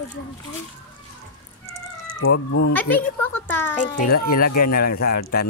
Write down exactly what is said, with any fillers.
Huwag mong... Ay, pili po ko tayo. Ila ilagay na lang sa altan.